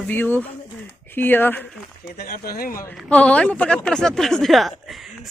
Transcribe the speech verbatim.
View here. Oh, ay mo pag-atras-atras diya.